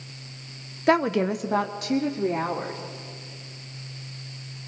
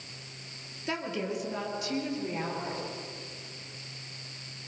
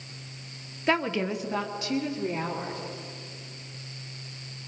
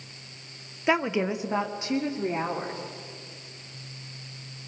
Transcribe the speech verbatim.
That would give us about two to three hours.